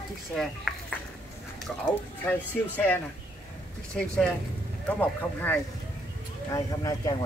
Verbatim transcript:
chiếc xe cổ siêu xe nè, chiếc siêu xe có một không hai. Đây hôm nay Trang